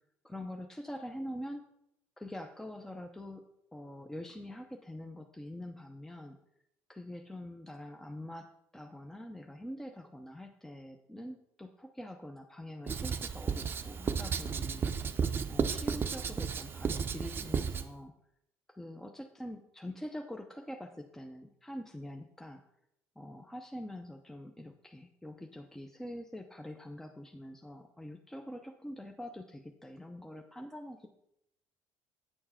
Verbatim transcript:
그런 거를 투자를 해 놓으면 그게 아까워서라도 어 열심히 하게 되는 것도 있는 반면 그게 좀 나랑 안 맞다거나 내가 힘들다거나 할 때는 또 포기하거나 방향을 틀기가 어렵고 하다 보니 어 실용적으로 일단 받아들이시면서 그 어쨌든 전체적으로 크게 봤을 때는 한 분야니까 어 하시면서 좀 이렇게 여기저기 슬슬 발을 담가 보시면서 '아 요쪽으로 쪼끔 더 해 봐도 되겠다.' 이런 거를 판단하시